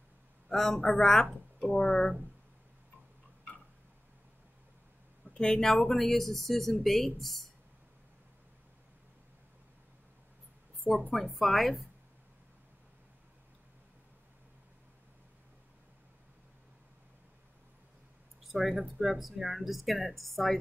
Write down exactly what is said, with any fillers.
um, a wrap or. Okay, now we're going to use the Susan Bates four point five. Sorry, I have to grab some yarn. I'm just going to size